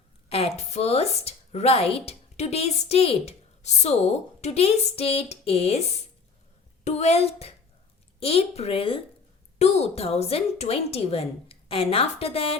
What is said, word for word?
At first, write today's date. So, today's date is twelfth April two thousand twenty-one. And after that,